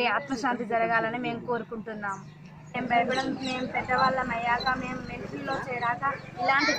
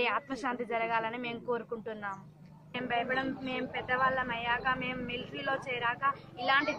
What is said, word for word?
ఆత్మశాంతి జరగాలని మేము కోరుకుంటున్నాం. మేము బైబిల్ మేము పెద్దవాళ్ళం అయ్యాక మేము మిలిటరీలో చేరాక ఇలాంటి